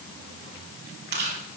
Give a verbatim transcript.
(no speech)